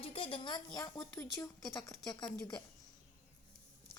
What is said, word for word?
Juga dengan yang U tujuh kita kerjakan juga.